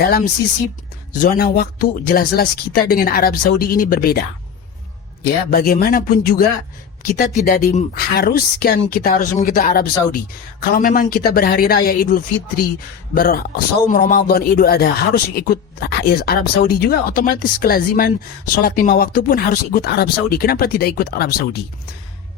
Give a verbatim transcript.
Dalam sisi zona waktu jelas-jelas kita dengan Arab Saudi ini berbeda. Ya, bagaimanapun juga kita tidak diharuskan kita harus mengikuti Arab Saudi. Kalau memang kita berhari raya Idul Fitri, bersaum Ramadan, Idul Adha harus ikut Arab Saudi juga, otomatis kelaziman sholat lima waktu pun harus ikut Arab Saudi. Kenapa tidak ikut Arab Saudi?